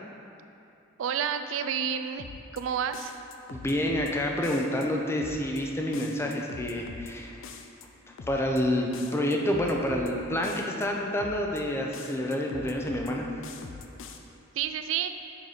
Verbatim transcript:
Hola, Kevin, ¿cómo vas? Bien, acá preguntándote si viste mis mensajes, que para el proyecto, bueno, para el plan que te estaba contando de celebrar el cumpleaños de mi hermana. Sí, sí, sí.